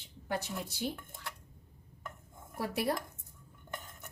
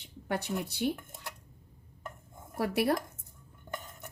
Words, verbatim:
పచ్చిమిర్చి, కొద్దిగా